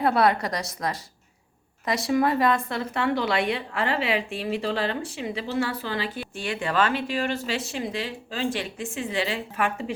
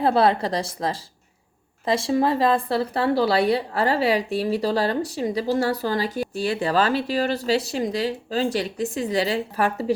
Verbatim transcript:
Merhaba arkadaşlar. Taşınma ve hastalıktan dolayı ara verdiğim videolarımı şimdi bundan sonraki diye devam ediyoruz ve şimdi öncelikle sizlere farklı bir